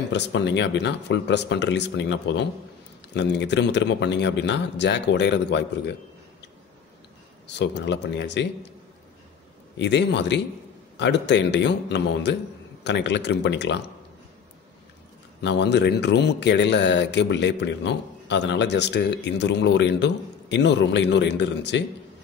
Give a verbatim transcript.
Press பண்ணிங்க அப்படின்னா full press பண்ணிட்டு ரிலீஸ் பண்ணிங்கன்னா போதும். நீங்கள் திரும்ப திரும்ப பண்ணிங்க அப்படின்னா ஜாக் உடையிறதுக்கு வாய்ப்பு இருக்குது. ஸோ இப்போ நல்லா பண்ணியாச்சு. இதே மாதிரி அடுத்த எண்டையும் நம்ம வந்து கனெக்டரில் க்ரிம் பண்ணிக்கலாம். நான் வந்து ரெண்டு ரூமுக்கு இடையில கேபிள் லே பண்ணியிருந்தோம். அதனால் ஜஸ்ட்டு இந்த ரூமில் ஒரு எண்டும் இன்னொரு ரூமில் இன்னொரு எண்டு இருந்துச்சு.